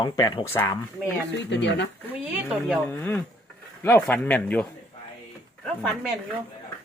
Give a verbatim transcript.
สองแปดหกสามแม่ซุยตัวเดียวนะซุยตัวเดียวเล่าฝันแม่นอยู่แล้วฝันแม่นอยู่